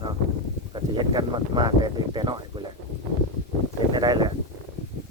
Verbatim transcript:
เนาะก็สิเฮ็ดกันมาแต่เด็กแต่น้อยพุ่นแหละเป็นได้แหละ